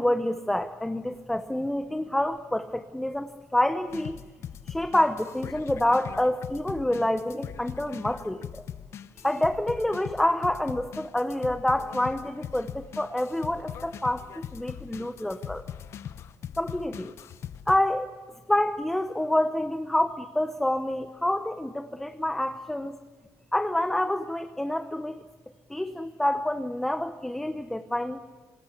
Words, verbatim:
what you said, and it is fascinating how perfectionism silently shape our decision without us even realizing it until much later. I definitely wish I had understood earlier that trying to be perfect for everyone is the fastest way to lose yourself completely. I spent years overthinking how people saw me, how they interpret my actions, and when I was doing enough to meet expectations that were never clearly defined.